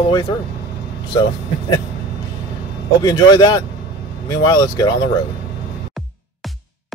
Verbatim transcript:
all the way through. So, hope you enjoyed that. Meanwhile, let's get on the road.